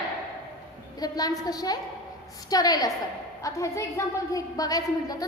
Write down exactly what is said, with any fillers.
त्याच्या प्लांट्स कसे स्टराईल असतात. आता ह्याचं एक्झाम्पल घे बघायचं म्हटलं तर